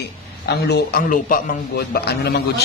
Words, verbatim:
Ang, lu ang lupa manggod, ba, ano naman good